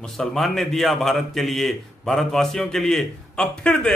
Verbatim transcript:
मुसलमान ने दिया भारत के लिए, भारतवासियों के लिए, अब फिर दे